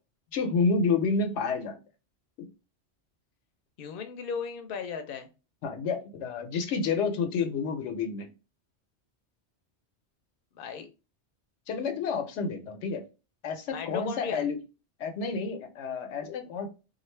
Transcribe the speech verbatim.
जो हीमोग्लोबिन में पाया जाता है। ह्यूमन ग्लोबिन में पाया जाता है? हाँ, जिसकी जरूरत होती है हीमोग्लोबिन में। भाई चलो मैं तुम्हें ऑप्शन देता हूँ, ठीक है। ऐसा कौन सा एलि... नहीं नहीं ऐसा कौन